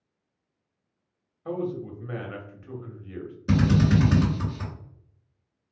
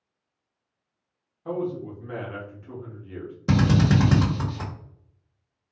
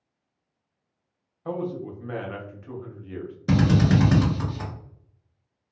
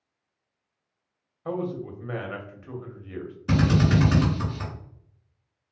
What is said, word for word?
How was it with man after two hundred years?